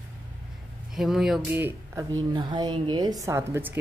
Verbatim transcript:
हेमू योगी अभी नहाएंगे सात बज के